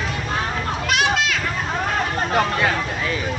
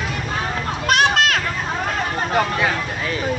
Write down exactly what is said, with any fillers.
Không nha.